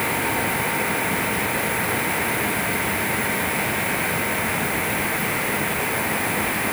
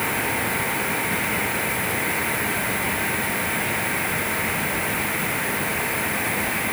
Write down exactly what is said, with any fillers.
(no speech)